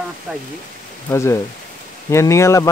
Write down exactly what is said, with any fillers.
हजुर यहाँ निगाला